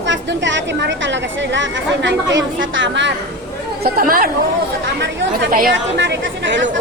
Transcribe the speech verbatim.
Pas doon ka Ate Marie talaga sila kasi nineteen sa Tamar. Sa Tamar? Oo, sa Tamar yun. Sabi ni Ate Marie kasi nagkakaroon.